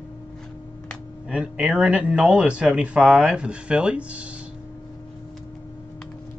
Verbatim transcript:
And Aaron Nola, seventy-five for the Phillies.